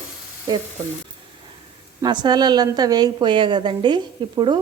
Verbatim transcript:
వేపుకున్నాం. మసాలాలంతా వేగిపోయాయి కదండి. ఇప్పుడు